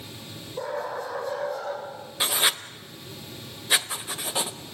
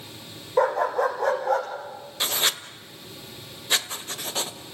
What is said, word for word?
(no speech)